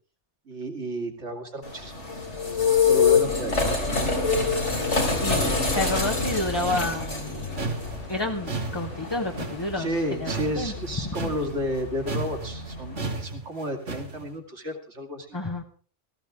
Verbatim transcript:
y, y te va a gustar muchísimo. De lo bueno que hay. ¿Y esa Rodoski duraban? ¿Eran cortitos los capítulos? Sí, sí, es, es como los de Dead Robots, son, son como de treinta minutos, ¿cierto? Es algo así. Ajá.